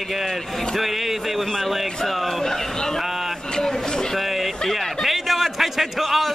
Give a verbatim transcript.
Good. Doing anything with my legs, so uh, but yeah, pay no attention to all